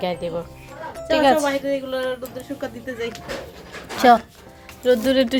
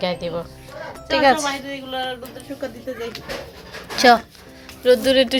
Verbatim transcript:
কে দেব ঠিক আছে এগুলো রোদ্দুরে শুকা দিতে যাই চ রোদ্দুরে একটু